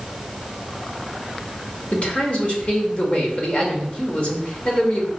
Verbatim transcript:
The times which paved the way for the advent of feudalism and the